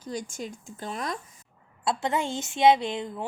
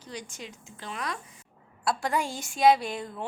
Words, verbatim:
வச்சு எடுத்துக்கலாம். அப்போ தான் ஈஸியாக வேகும்.